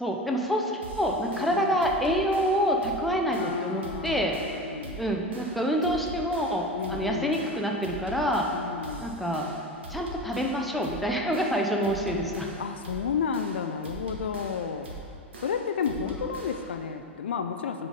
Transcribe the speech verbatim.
そう、でもそうすると、なんか体が栄養を蓄えないとって思って、うん、なんか運動してもあの痩せにくくなってるから、なんかちゃんと食べましょうみたいなのが最初の教えでした。あ、そうなんだ。なるほど。それってでも本当なんですかね。まあもちろんその